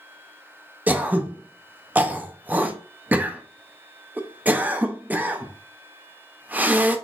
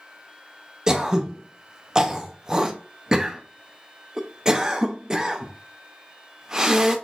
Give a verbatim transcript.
(no speech)